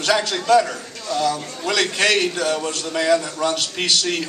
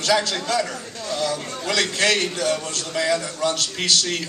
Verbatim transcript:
It was actually better. Uh, Willie Cade uh, was the man that runs P C